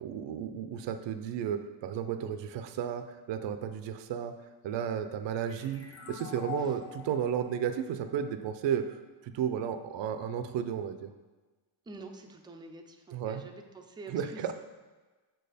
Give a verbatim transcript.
où où où ça te dit, heu, par exemple: «Ouais, tu aurais dû faire ça, là, tu aurais pas dû dire ça, là, tu as mal agi». Est-ce que c'est vraiment, heu, tout le temps dans l'ordre négatif ou ça peut être des pensées, heu, plutôt voilà, un un entre deux, on va dire? Non, c'est tout le temps négatif, hein. Il y a Ouais, jamais de pensée, heu, d'accord. positive.